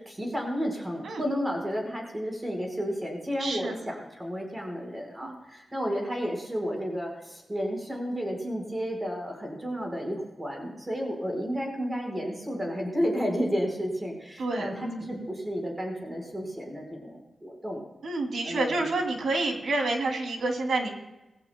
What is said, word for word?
提上日程，不嗯。能老觉得它其实是一个休闲。既然我是。想成为这样的人啊，那我觉得它也是我这个人生这个进阶的很重要的一环，所以我应该更加严肃地来对待这件事情。呃，对，它其实嗯。不是一个单纯的休闲的这种活动，嗯，的确，就是嗯。说你可以认为它是一个现在你